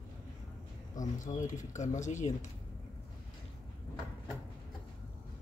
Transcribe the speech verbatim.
Vamos a verificar la siguiente.